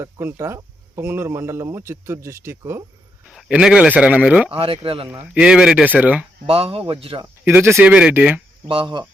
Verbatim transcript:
తక్కుంట పొంగనూరు మండలము చిత్తూరు డిస్టిక్. ఎన్ని ఎకరాలు వేసారన్నా మీరు? ఆరు ఎకరాలు అన్న. ఏ వెరైటీ వేసారు? బాహో వజ్ర. ఇది వచ్చేసి ఏ వెరైటీ? బాహో.